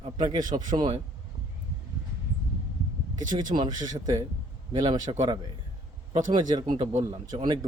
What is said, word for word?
আপনাকে সবসময় কিছু কিছু মানুষের সাথে মেলামেশা করাবে। প্রথমে যেরকমটা বললাম যে অনেক